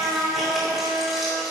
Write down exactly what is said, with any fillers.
(no speech)